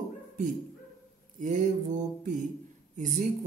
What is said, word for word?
P. A O P is equal